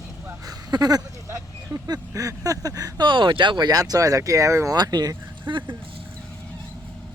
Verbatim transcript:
โอ้เจ้าประหยัดซอยตะแกไปหมอนี่